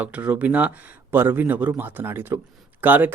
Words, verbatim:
Doctor Rubina Parveen ಅವರು ಮಾತನಾಡಿದರು. ಕಾರ್ಯಕ್ರಮ